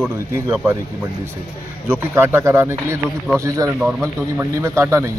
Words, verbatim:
द्वितीयक व्यापारी की मंडी से, जो कि कांटा कराने के लिए जो कि प्रोसीजर है नॉर्मल, क्योंकि मंडी में कांटा नहीं है।